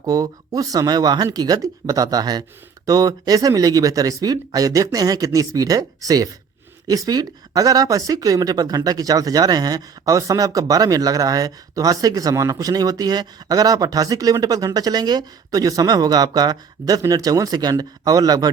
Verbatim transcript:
को उस समय वाहन की गति बताता है। तो ऐसे मिलेगी बेहतर स्पीड। आइए देखते हैं कितनी स्पीड है सेफ स्पीड। अगर आप अस्सी किलोमीटर पर घंटा की चाल से जा रहे हैं और समय आपका बारह मिनट लग रहा है तो हादसे की संभावना कुछ नहीं होती है। अगर आप अट्ठासी किलोमीटर पर घंटा चलेंगे तो जो समय होगा आपका दस मिनट चौवन सेकंड और लगभग